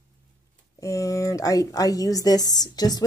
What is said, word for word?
And I, I use this just with